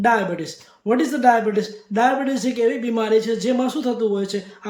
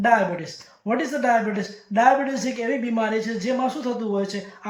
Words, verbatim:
Diabetes. What is the diabetes? Diabetes એક એવી બીમારી છે જેમાં શું થતું હોય છે,